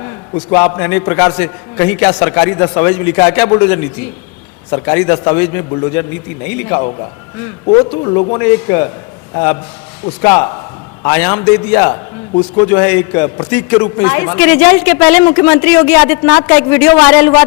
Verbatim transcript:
उसको आपने अनेक प्रकार से कहीं क्या सरकारी दस्तावेज में लिखा है क्या बुलडोजर नीति? सरकारी दस्तावेज में बुलडोजर नीति नहीं लिखा होगा। वो तो लोगों ने एक आ, उसका आयाम दे दिया, उसको जो है एक प्रतीक के रूप में इस्तेमाल। इसके रिजल्ट के पहले मुख्यमंत्री योगी आदित्यनाथ का एक वीडियो वायरल हुआ